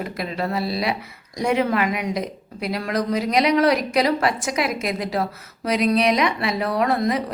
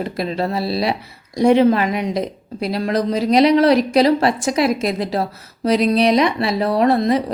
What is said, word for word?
എടുക്കുന്നുണ്ട് കേട്ടോ. നല്ല നല്ലൊരു മണമുണ്ട്. പിന്നെ നമ്മൾ മുരിങ്ങയില നിങ്ങൾ ഒരിക്കലും പച്ചക്ക് അരക്കരുത് കേട്ടോ. മുരിങ്ങയില നല്ലോണം ഒന്ന്